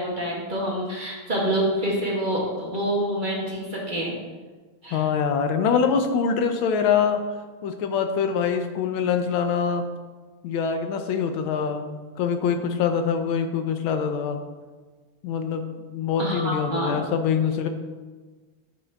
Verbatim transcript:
Time तो हम सब लोग फिर से वो वो मोमेंट जी सके। हाँ यार ना, मतलब वो स्कूल ट्रिप्स वगैरह, उसके बाद फिर भाई स्कूल में लंच लाना, यार कितना सही होता था। कभी कोई कुछ लाता था, कोई कोई कुछ लाता था, मतलब बहुत ही बढ़िया होता था यार, हाँ सब एक दूसरे का।